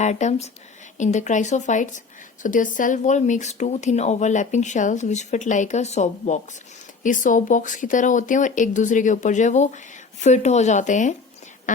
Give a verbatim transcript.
atoms in the chrysophytes. So their cell wall makes two thin overlapping shells which fit like a soap box. ये soap box की तरह होते हैं और एक दूसरे के ऊपर जो है वो फिट हो जाते हैं.